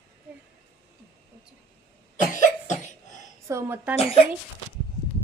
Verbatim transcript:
so మొత్తానికి